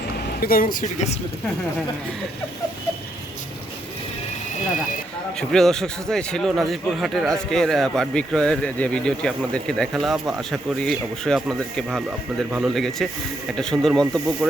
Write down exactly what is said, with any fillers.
সুপ্রিয় দর্শক শ্রোতা, এই ছিল নাজিরপুর হাটের আজকের পাট বিক্রয়ের যে ভিডিওটি আপনাদেরকে দেখালাম। আশা করি অবশ্যই আপনাদেরকে ভালো আপনাদের ভালো লেগেছে। একটা সুন্দর মন্তব্য করে